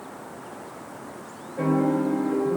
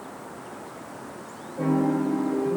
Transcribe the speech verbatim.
(no speech)